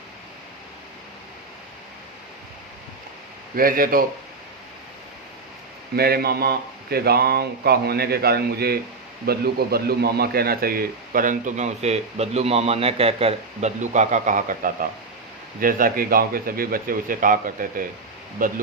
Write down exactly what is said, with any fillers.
वैसे तो मेरे मामा के गांव का होने के कारण मुझे बदलू को बदलू मामा कहना चाहिए, परंतु मैं उसे बदलू मामा न कहकर बदलू काका कहा करता था, जैसा कि गांव के सभी बच्चे उसे कहा करते थे। बदलू